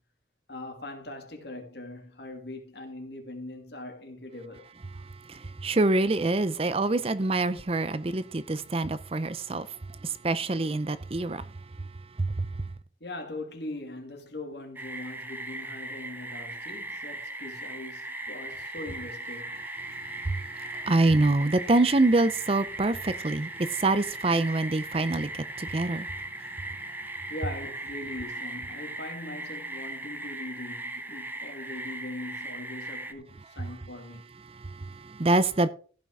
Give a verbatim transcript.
A fantastic character. Her wit and independence are incredible. She really is. I always admire her ability to stand up for herself, especially in that era. Yeah, totally. And the slow burn romance between her and Darcy sets kiss. I was so invested. I know, the tension builds so perfectly. It's satisfying when they finally get together. Yeah, it really is. And I find myself wanting to read it, it already when it's always a good sign for me. That's the